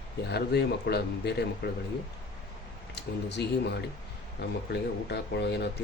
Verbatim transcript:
ಯಾರದೇ ಮಕ್ಕಳ ಬೇರೆ ಮಕ್ಕಳುಗಳಿಗೆ ಒಂದು ಸಿಹಿ ಮಾಡಿ ಆ ಮಕ್ಕಳಿಗೆ ಊಟ ಕೊಡೋ ಏನೋ